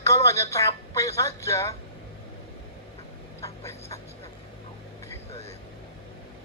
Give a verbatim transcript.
Kalau hanya capek saja, capek saja.